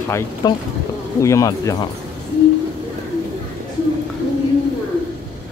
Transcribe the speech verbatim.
台東上松じゃん。